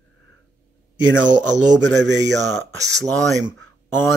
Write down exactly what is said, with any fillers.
you know, a little bit of a, uh, a slime on